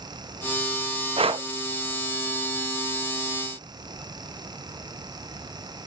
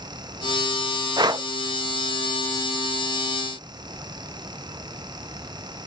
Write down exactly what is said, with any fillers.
(no speech)